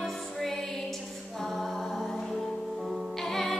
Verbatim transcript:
afraid to fly.